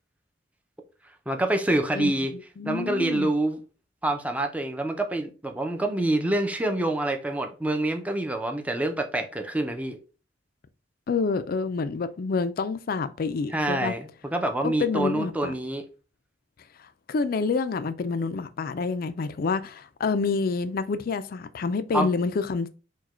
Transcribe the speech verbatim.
มันก็ไปสืบคดี แล้วมันก็เรียนรู้ความสามารถตัวเอง แล้วมันก็ไปแบบว่ามันก็มีเรื่องเชื่อมโยงอะไรไปหมด เมืองนี้มันก็มีแบบว่ามีแต่เรื่องแปลกๆเกิดขึ้นนะพี่ เออเออเหมือนแบบเมืองต้องสาปไปอีกใช่ใช่ปะมันก็แบบว่าก็เป็นมมีตัวนู้นุษย์หมาป่า นตัวนี้ คือในเรื่องอ่ะมันเป็นมนุษย์หมาป่าได้ยังไงหมายถึงว่าเออมีนักวิทยาศาสตร์ทำให้เป็เอานหรือมันคือคำ